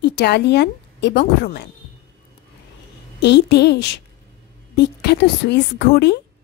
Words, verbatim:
Italian এবং Roman. এই দেশ বিখ্যাত সুইস ঘড়ি